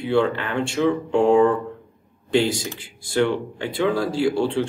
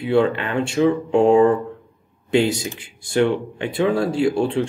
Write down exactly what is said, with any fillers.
you are amateur or basic. So I turn on the auto